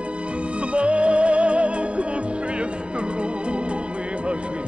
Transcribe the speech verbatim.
Смолкнувшие струны ожили.